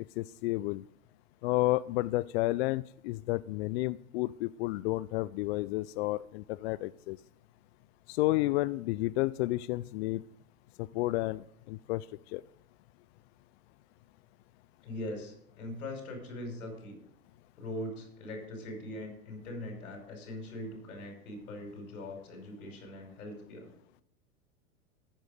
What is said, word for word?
accessible. Uh, but the challenge is that many poor people don't have devices or internet access. So even digital solutions need support and infrastructure. Yes, infrastructure is the key. Roads, electricity, and internet are essential to connect people to jobs, education, and healthcare.